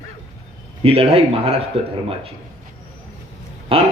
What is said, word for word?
ही लढाई महाराष्ट्र धर्माची.